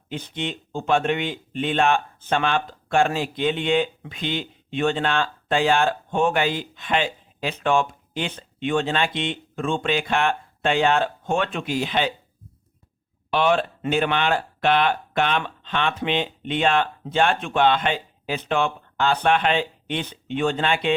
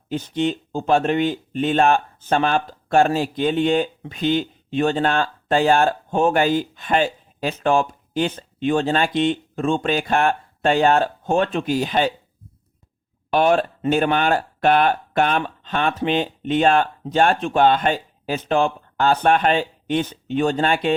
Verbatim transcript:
इसकी उपद्रवी लीला समाप्त करने के लिए भी योजना तैयार हो गई है। स्टॉप इस योजना की रूपरेखा तैयार हो चुकी है और निर्माण का काम हाथ में लिया जा चुका है। स्टॉप आशा है इस योजना के